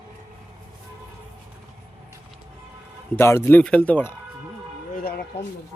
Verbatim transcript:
দার্জিলিং ফেলতে পারা।